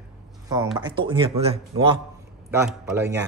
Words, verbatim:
Phòng bãi tội nghiệp nữa rồi, đúng không? Đây, vào lời nhà.